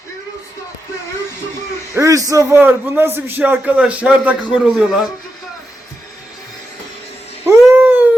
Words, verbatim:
üç sıfır. Bu nasıl bir şey arkadaş? Her dakika gol oluyor lan.